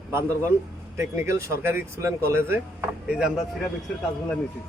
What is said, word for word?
Bandarban technical সরকারি school and কলেজে এই যে আমরা সিরামিক্সের কাজগুলো নিয়েছি।